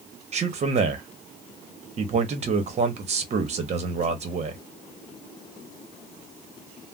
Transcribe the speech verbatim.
Shoot from there. He pointed to a clump of spruce a dozen rods away.